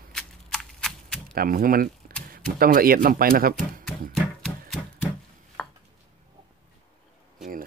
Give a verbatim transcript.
ตำให้มันมันต้องละเอียดลงไปนะครับนี่นะ